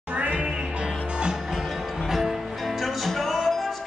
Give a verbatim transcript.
(no speech)